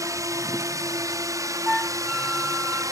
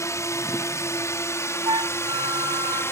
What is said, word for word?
(no speech)